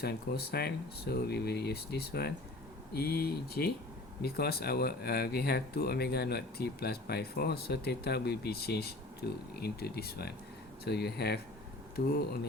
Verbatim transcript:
and cosine, so we will use this one, E J, because our uh, we have two omega naught t plus pi four, so theta will be changed to into this one. So you have two omega